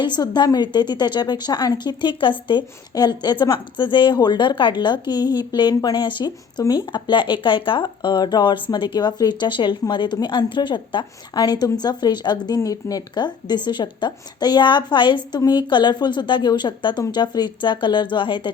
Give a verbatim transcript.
सुद्धा मिळते ती त्याच्यापेक्षा आणखी थिक असते। याचं मागचं जे होल्डर काढलं की ही प्लेनपणे अशी तुम्ही आपल्या एका एका ड्रॉवर्समध्ये किंवा फ्रीजच्या शेल्फमध्ये तुम्ही अंथरू शकता आणि तुमचं फ्रीज अगदी नीटनेटकं दिसू शकतं। तर ह्या फाईल्स तुम्ही कलरफुलसुद्धा घेऊ शकता, तुमच्या फ्रीजचा कलर जो आहे